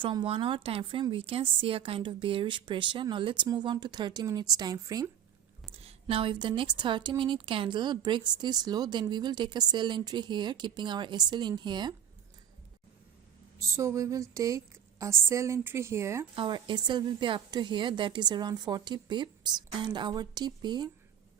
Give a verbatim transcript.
From one hour time frame, we can see a kind of bearish pressure. Now let's move on to thirty minutes time frame. Now if the next thirty minute candle breaks this low, then we will take a sell entry here, keeping our S L in here. So we will take a sell entry here. Our S L will be up to here, that is around forty pips, and our T P